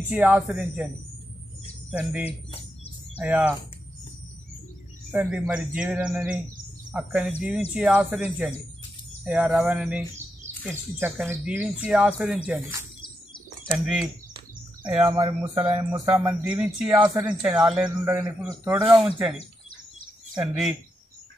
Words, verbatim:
ఇచ్చి ఆశ్రయించండి తండ్రి. అయ్యా తండ్రి మరి జీవనని అక్కని దీవించి ఆశ్రయించండి. అయ్యా రవణని ఎస్టి చక్కని దీవించి ఆశ్రయించండి తండ్రి. అయ్యా మరి ముసలని ముసలమ్మని దీవించి ఆశ్రయించండి. ఆలయం ఉండగా నీకు తోడుగా ఉంచండి తండ్రి.